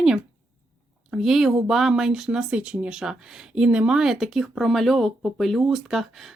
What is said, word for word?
в її губа менш насиченіша і немає таких промальовок по пелюстках,